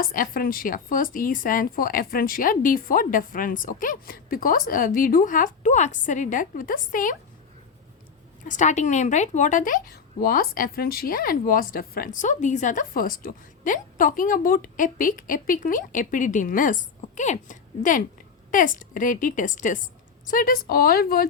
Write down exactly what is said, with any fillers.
efferentia. First E stands for efferentia, D for deferens. Okay, because uh, we do have two accessory duct with the same starting name, right? What are they? Vas efferentia and vas deferens. So these are the first two. Then talking about epic, epic means epididymis. Okay, then test, reti testis. So it is all words